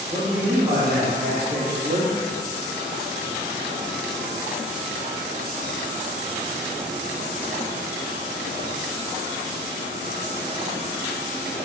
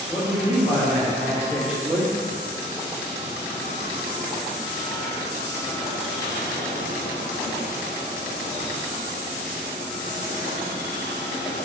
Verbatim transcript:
What do you mean by that, backstage split?